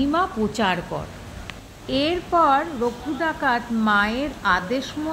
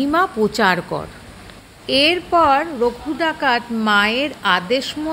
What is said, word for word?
প্রচার কর। এরপর রঘু ডাকাত মায়ের আদেশ